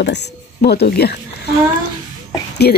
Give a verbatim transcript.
बस बहुत हो गया। ये